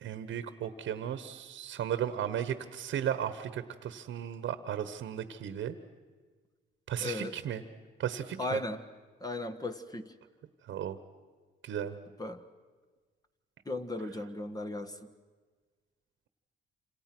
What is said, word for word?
En büyük okyanus sanırım Amerika kıtasıyla Afrika kıtasında arasındakiydi. Pasifik Evet. mi? Pasifik mi? Aynen. Aynen Pasifik. O güzel. Süper. Gönder hocam gönder gelsin.